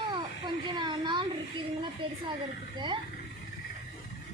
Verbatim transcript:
கொஞ்சம் நாள் இருக்கு இதுங்களாம் பெருசாகிறதுக்கு.